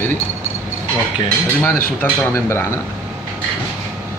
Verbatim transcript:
Vedi? Ok. Rimane soltanto la membrana.